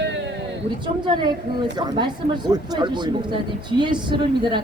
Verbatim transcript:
우리 좀 전에 그 말씀을 선포해 주신 목사님, 주 예수를 믿으라